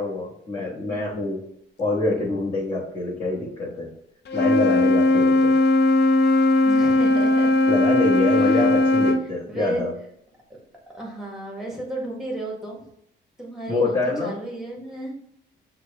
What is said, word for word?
मैं मैं हूँ और भी लड़के ढूंढ देंगे आपके लिए, क्या ही दिक्कत है, लाइन लगाने का लगा देंगे यार, मजा अच्छी देखते हैं क्या था। हाँ वैसे तो ढूंढ ही रहे हो तो तुम्हारी वो होता है ना चालू ही है।